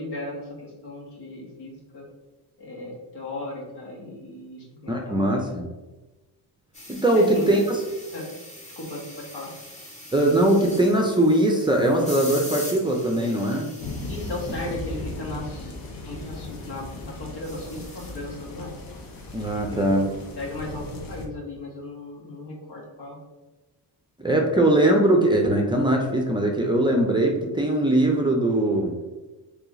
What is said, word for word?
libera essa questão de física, eh, teórica e Ah, que experimental. massa. Então, o que tem nas Hã, desculpa, pode falar. hã, não, o que tem na Suíça é um acelerador de partículas também, não é? Isso, é o CERN, que ele fica nas entre a Su na na fronteira da Suíça com a França, mais ou menos. Ah, tá. Pega mais algum país ali, mas eu não não me recordo qual. É porque eu lembro que eu não entendo nada de física, mas é que eu lembrei que tem um livro do